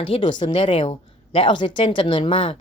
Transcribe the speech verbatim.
ที่ดูดซึมได้เร็วและออกซิเจนจำนวนมาก